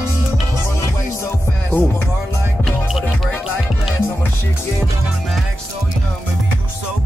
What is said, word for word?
Ooh.